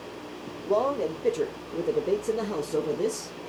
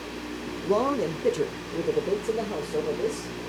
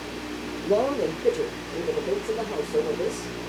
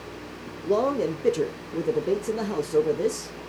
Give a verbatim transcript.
long and bitter were the debates in the House over this,